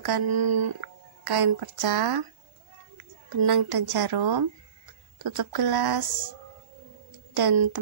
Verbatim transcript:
Kan kain perca, benang dan jarum, tutup gelas, dan